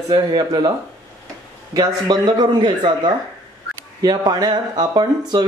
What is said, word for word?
हे आपल्याला गॅस बंद करून घ्यायचा. आता या पाण्यात आपण